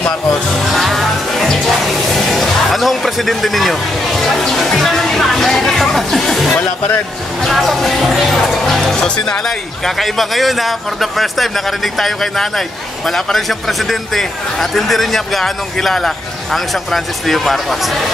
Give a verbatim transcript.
Marcos. Ano hong presidente ninyo? Wala pa rin. So si nanay, kakaiba ngayon ha, for the first time nakarinig tayo kay nanay. Wala pa rin siyang presidente at hindi rin niya gaanong kilala ang isang Francis Leo Marcos.